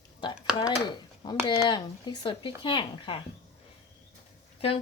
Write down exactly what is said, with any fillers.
ตะไคร้หอมแดงพริกสดพริกแห้งค่ะ